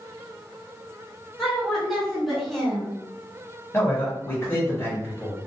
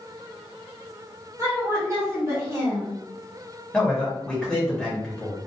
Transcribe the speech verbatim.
I don't want nothing but him. However, we cleared the bank before.